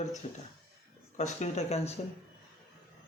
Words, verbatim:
theta, cos কিউটা cancel,